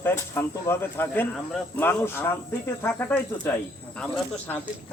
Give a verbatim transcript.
শান্তভাবে থাকেন, মানুষ শান্তিতে থাকাটাই তো চাই। আমরা তো শান্তি